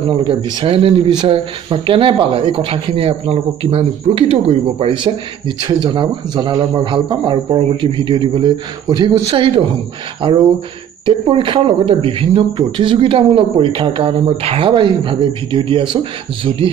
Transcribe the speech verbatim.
আপোনালোকে বিচাৰে নে নিবিচাৰে বা কেনে পালে এই কথাখিনি আপোনালোকক কিমান উপকৃত কৰিব পাৰিছে নিশ্চয় জনাব জনালে মই ভাল পাম আৰু পৰৱৰ্তী ভিডিঅ' দিবলৈ অধিক উৎসাহিত হ'ম আৰু টেট পৰীক্ষাৰ লগতে বিভিন্ন প্ৰতিযোগিতামূলক পৰীক্ষাৰ কাৰণে মই ধাৰাবাহিকভাৱে ভিডিঅ' দি আছোঁ যদি